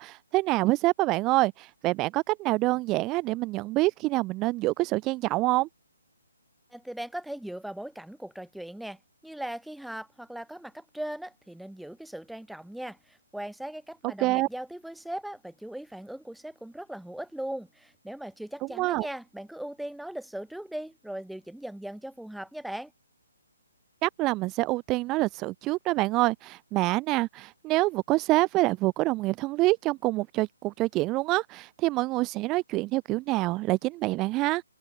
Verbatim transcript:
Thế nào với sếp á bạn ơi? Vậy bạn có cách nào đơn giản á để mình nhận biết khi nào mình nên giữ cái sự trang trọng không? À, thì bạn có thể dựa vào bối cảnh cuộc trò chuyện nè, như là khi họp hoặc là có mặt cấp trên á, thì nên giữ cái sự trang trọng nha. Quan sát cái cách mà đồng nghiệp OK, giao tiếp với sếp á, và chú ý phản ứng của sếp cũng rất là hữu ích luôn. Nếu mà chưa chắc đúng chắn á á. nha, bạn cứ ưu tiên nói lịch sự trước đi, rồi điều chỉnh dần dần cho phù hợp nha bạn. Chắc là mình sẽ ưu tiên nói lịch sự trước đó bạn ơi. Mà á nè, nếu vừa có sếp với lại vừa có đồng nghiệp thân thiết trong cùng một trò cuộc trò chuyện luôn á, thì mọi người sẽ nói chuyện theo kiểu nào là chính vậy bạn ha?